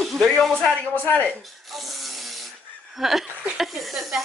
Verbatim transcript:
Do you almost had it? You almost had it.